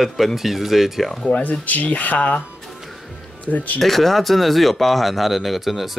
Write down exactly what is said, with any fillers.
本体是这一条，果然是 G 哈，这是 G。哎、欸，可是它真的是有包含它的那个，真的是